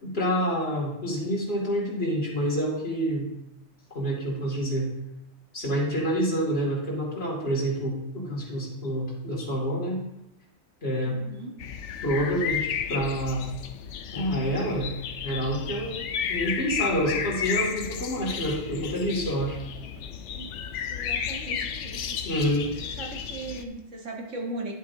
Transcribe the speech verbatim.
Para cozinha isso não é tão evidente, mas é o que, como é que eu posso dizer? Você vai internalizando, né? Vai ficando natural. Por exemplo, no caso que você falou da sua avó, né? Uhum. Provavelmente para ela era algo que ela nem pensava, ela só fazia muito automático, né? Por conta disso, eu acho. Exatamente. Uhum. Sabe que, você sabe que eu morei